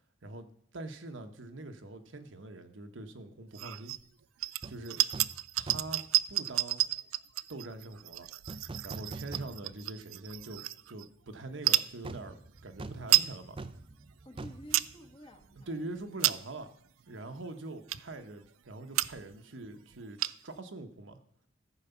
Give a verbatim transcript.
然后但是呢，就是那个时候天庭的人就是对孙悟空不放心，就是他不当斗战胜佛了，然后天上的这些神仙就就不太那个了，就有点感觉不太安全了吧？哦，就约束不了。对，约束不了他了，然后就派着，然后就派人去去抓孙悟空嘛。